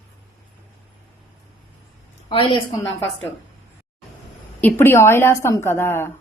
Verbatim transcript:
Oil వేసుకుందాం first. ఇప్పుడు ఈ ఆయిల్ వేస్తాం కదా,